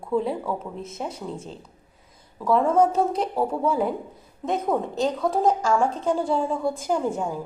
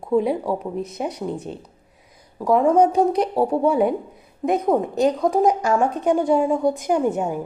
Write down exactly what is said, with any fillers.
খুলেন অপু বিশ্বাস নিজেই। গণমাধ্যমকে অপু বলেন, দেখুন এ ঘটনায় আমাকে কেন জড়ানো হচ্ছে আমি জানি